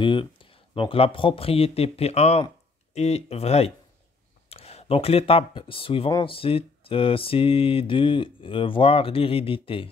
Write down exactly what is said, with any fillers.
Donc la propriété P un est vraie. Donc l'étape suivante, c'est euh, de euh, voir l'hérédité.